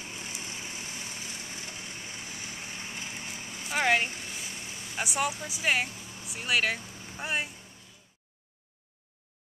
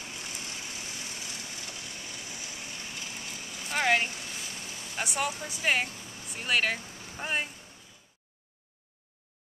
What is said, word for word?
Alrighty, that's all for today. See you later. Bye.